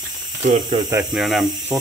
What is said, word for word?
pörkölteknél nem szokás.